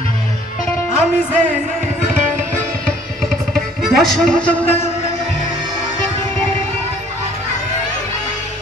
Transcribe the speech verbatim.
আমি যে বসন্তকাল